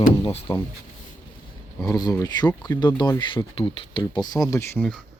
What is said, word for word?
У нас там грузовичок іде далі, тут три посадочних.